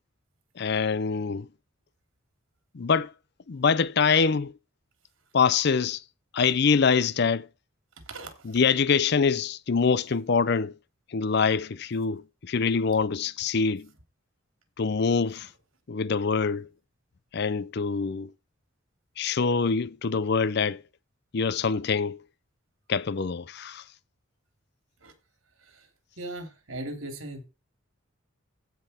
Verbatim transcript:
and but by the time passes, I realize that the education is the most important in life if you if you really want to succeed, to move with the world, and to show you to the world that you're something capable of. Yeah, education